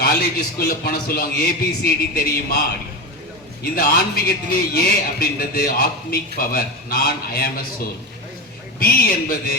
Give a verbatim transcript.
College ஸ்கூல்ல போன சொல்லுவாங்க ஏபிசிடி தெரியுமா. இந்த ஆன்மீகத்திலே ஏ அப்படின்றது ஆத்மிக் பவர், நான் ஐ ஆம் எ சோல். பி என்பது